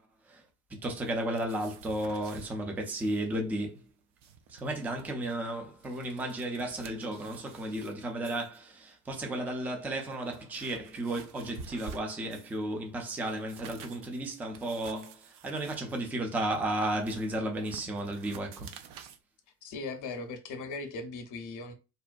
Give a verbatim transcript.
piuttosto che da quella dall'alto, insomma, quei pezzi due D. Secondo me ti dà anche una- proprio un'immagine diversa del gioco, non so come dirlo, ti fa vedere, forse quella dal telefono o da P C è più o- oggettiva quasi, è più imparziale, mentre dal tuo punto di vista un po', almeno io faccio un po' difficoltà a visualizzarla benissimo dal vivo, ecco. Sì, è vero, perché magari ti abitui